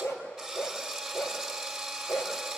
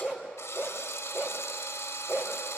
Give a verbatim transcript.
(no speech)